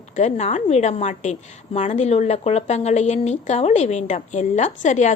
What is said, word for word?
நான் விட மாட்டேன். மனதில் உள்ள குழப்பங்களை எண்ணி கவலை வேண்டாம், எல்லாம் சரியாக